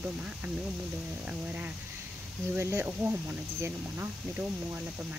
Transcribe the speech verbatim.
do ma anu mu de awara ni wele o mo na je no mo no ni do mo ala pa